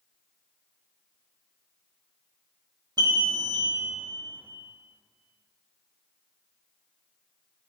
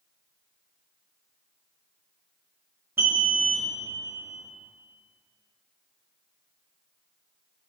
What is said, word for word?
(no speech)